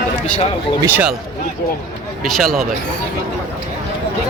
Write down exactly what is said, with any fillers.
বিশাল বিশাল বিশাল হবে।